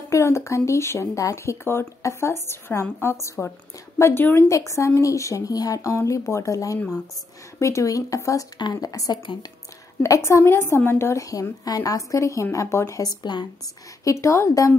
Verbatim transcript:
accepted on the condition that he got a first from Oxford, but during the examination he had only borderline marks between a first and a second. The examiner summoned him and asked him about his plans. He told them